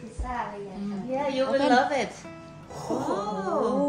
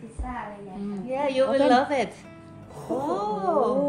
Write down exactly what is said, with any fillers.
พิซซ่าอะไรอย่างเงี้ย Yeah, you will love it. Oh.